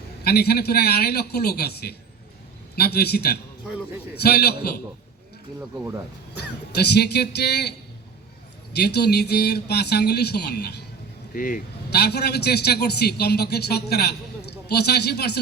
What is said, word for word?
কারণ এখানে প্রায় আড়াই লক্ষ লোক আছে, না বেশি, তার ছয় লক্ষ তো সেক্ষেত্রে যেহেতু নিজের পাঁচ আঙ্গুলি সমান না, তারপর আমি চেষ্টা করছি কমপক্ষে শতকরা পঁচাশি পার্সেন্ট